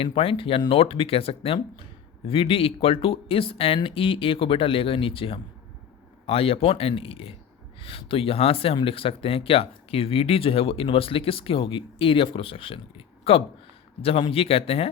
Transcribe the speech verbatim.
इन point या note भी कह सकते हैं हम, वी डी इक्वल टू इस एन ई ए को बेटा ले गए नीचे हम आई अपॉन एन ई ए। तो यहाँ से हम लिख सकते हैं क्या कि वी डी जो है वो इन्वर्सली किसकी होगी, एरिया ऑफ क्रॉस सेक्शन की। कब, जब हम ये कहते हैं